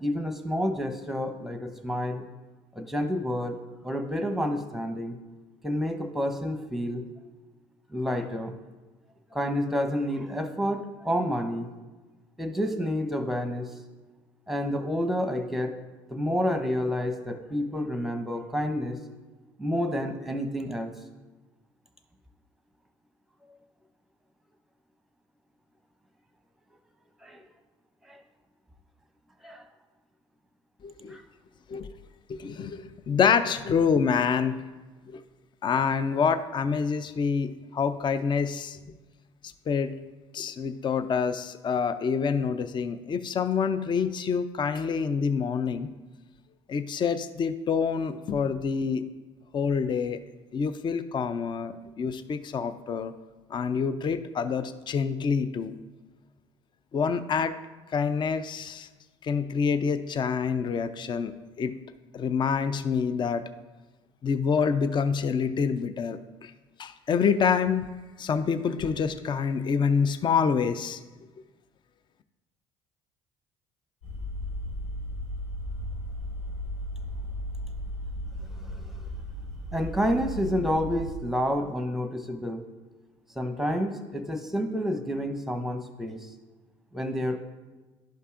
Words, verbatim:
Even a small gesture like a smile, a gentle word, or a bit of understanding can make a person feel lighter. Kindness doesn't need effort or money, it just needs awareness. And the older I get, the more I realize that people remember kindness more than anything else. That's true, man. And what amazes me, how kindness spreads without us uh, even noticing. If someone treats you kindly in the morning, it sets the tone for the whole day. You feel calmer, you speak softer, and you treat others gently too. One act kindness can create a chain reaction. It reminds me that the world becomes a little bitter. Every time some people choose just kind, even in small ways. And kindness isn't always loud or noticeable. Sometimes it's as simple as giving someone space when they're